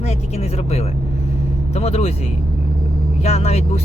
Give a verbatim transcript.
не тільки не зробили. Тому, друзі, я навіть був